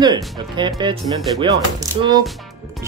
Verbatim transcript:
을 이렇게 빼주면 되고요. 이렇게 쭉